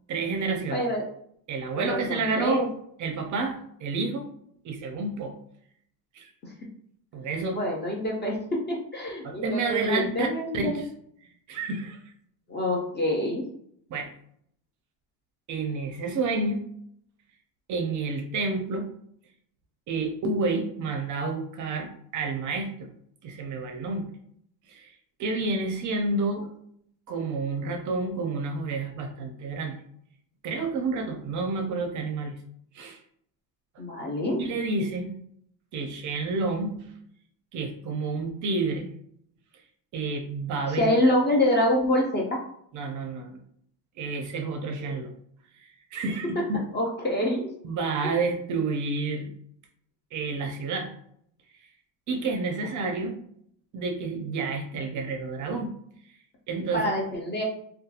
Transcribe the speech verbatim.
Tres generaciones. Bueno, El abuelo pero que se la son tres. ganó, el papá, el hijo y según poco. Por eso, Bueno, independ- usted me adelantaste. independientemente. Ok. Bueno, en ese sueño, en el templo, eh, Uwey manda a buscar al maestro, que se me va el nombre, que viene siendo como un ratón con unas orejas bastante grandes. Creo que es un ratón, no me acuerdo qué animal es. Vale. Y le dice que Shenlong, que es como un tigre, eh, va a venir. Shenlong, el de Dragon Ball Z. No, no, no, no. Ese es otro Shenlong. Ok. Va a destruir eh, la ciudad. Y que es necesario de que ya esté el guerrero dragón. Entonces, Para defender.